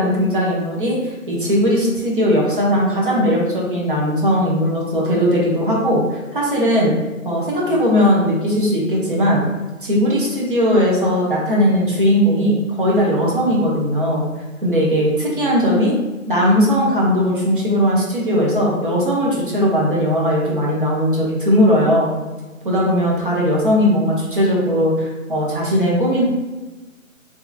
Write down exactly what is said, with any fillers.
등장인물이 이 지브리 스튜디오 역사상 가장 매력적인 남성 인물로서 대도되기도 하고, 사실은 어, 생각해보면 느끼실 수 있겠지만 지브리 스튜디오에서 나타내는 주인공이 거의 다 여성이거든요. 근데 이게 특이한 점이 남성 감독을 중심으로 한 스튜디오에서 여성을 주체로 만든 영화가 이렇게 많이 나오는 적이 드물어요. 보다 보면 다들 여성이 뭔가 주체적으로 어, 자신의 꿈이